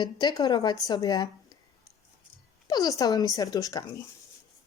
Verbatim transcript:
dekorować sobie pozostałymi serduszkami.